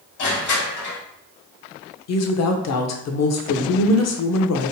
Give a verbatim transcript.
He is without doubt the most voluminous woman writer